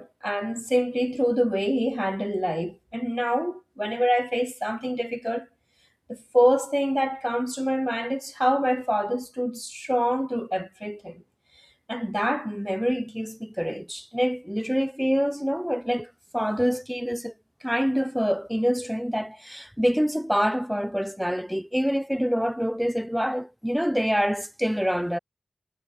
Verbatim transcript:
and simply through the way he handled life. And now, whenever I face something difficult, the first thing that comes to my mind is how my father stood strong through everything. And that memory gives me courage. And it literally feels, you know, what like fathers give us a kind of a inner strength that becomes a part of our personality, even if we do not notice it while, you know, they are still around us.